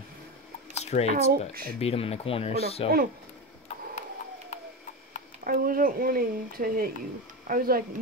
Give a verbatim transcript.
straights, Ouch. but I beat him in the corners. Oh, no. So. Oh, no. I wasn't wanting to hit you. I was like...